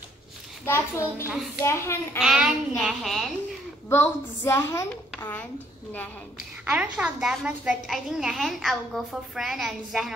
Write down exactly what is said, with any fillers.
That will be Zehen and Nehen. Both Zehen and Nehen. I don't have that much, but I think Nehen, I will go for friend, and Zehen